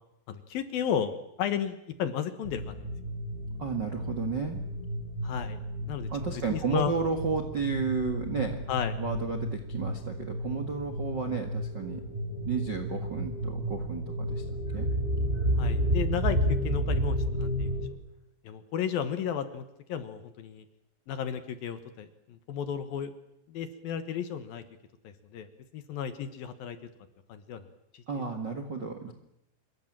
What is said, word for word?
あの、休憩を間にいっぱい混ぜ込んでる感じなんですよ。ああ、なるほどね。はい。なのでちあ、ょっと確かにポモ別にそんなドーロ法っていうね、はい。ワードが出てきましたけど、ポモドーロ法はね、確かににじゅうごふんとごふんとかでしたっけ？はい。で、長い休憩の他にもちょっと何て言うんでしょう、いやもうこれ以上は無理だわって思った時はもうほんとに長めの休憩を取ったり、うん、ポモドーロ法で勧められている以上の長い休憩取ったりするので、別にそんないちにち中働いてるとかっていう感じではない、ちっていうああ、なるほど。